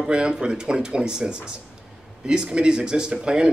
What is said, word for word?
program for the twenty twenty census. These committees exist to plan and